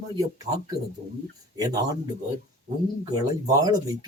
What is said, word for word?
பார்க்கிறதும் என் ஆண்டவர் உங்களை வாழ வைக்க